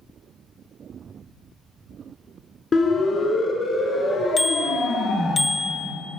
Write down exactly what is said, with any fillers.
(no speech)